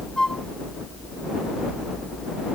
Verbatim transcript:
(no speech)